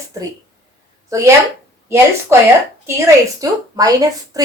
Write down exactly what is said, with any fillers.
three. So m L square t raised to minus three.